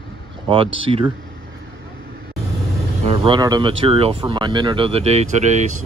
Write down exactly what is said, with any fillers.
quad seater. I run out of material for my minute of the day today, so